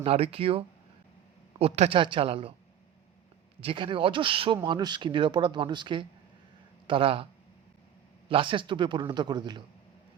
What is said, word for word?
নারকীয় অত্যাচার চালালো, যেখানে অজস্র মানুষকে, নিরপরাধ মানুষকে তারা লাশের স্তূপে পরিণত করে দিল।